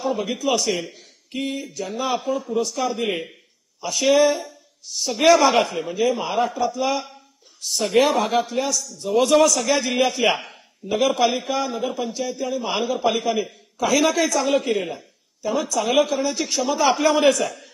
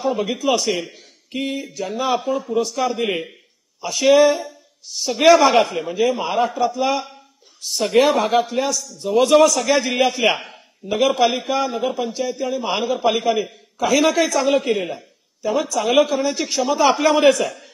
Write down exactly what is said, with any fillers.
आपण बघितलं असेल की ज्यांना आपण पुरस्कार दिले असे सगळ्या भागातले म्हणजे महाराष्ट्रातला सगळ्या भागातल्या जवळजवळ सगळ्या जिल्ह्यातल्या नगरपालिका नगरपंचायती आणि महानगरपालिकांनी काही ना काही चांगलं केलेलं आहे. त्यामुळे चांगलं करण्याची क्षमता आपल्यामध्येच आहे.